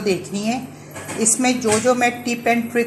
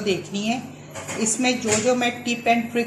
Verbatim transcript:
देखनी है। इसमें जो जो मैं टिप एंड ट्रिक